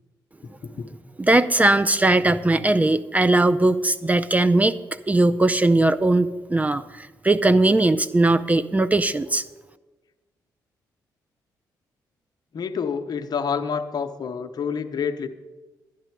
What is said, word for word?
That sounds right up my alley. I love books that can make you question your own uh, preconvenienced nota- notations. Me too, it's the hallmark of uh, truly great literature.